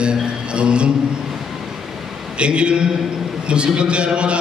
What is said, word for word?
അതൊന്നും എങ്കിലും municipal chairman